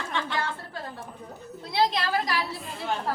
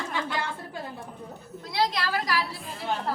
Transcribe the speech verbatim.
ഗ്യാസിന് പിന്നെ ക്യാമറ കാണില്ല